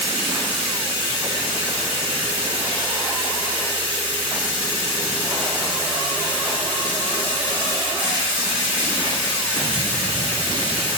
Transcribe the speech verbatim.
(no speech)